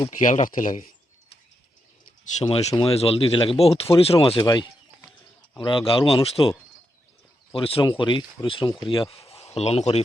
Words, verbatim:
খুব খেয়াল রাখতে লাগে, সময়ে সময়ে জল দিতে লাগে। বহুত পরিশ্রম আছে ভাই, আমরা গাঁৱৰ মানুষ তো পরিশ্রম করি, পরিশ্রম করিয়া ফলন করি,